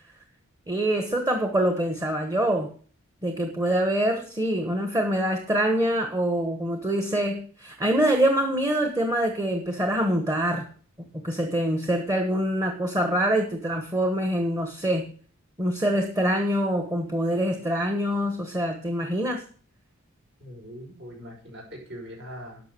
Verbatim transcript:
Eso tampoco lo pensaba yo, de que puede haber, sí, una enfermedad extraña o como tú dices, a mí me daría más miedo el tema de que empezaras a mutar o, o que se te inserte alguna cosa rara y te transformes en, no sé, un ser extraño o con poderes extraños, o sea, ¿te imaginas? Sí, o imagínate que hubiera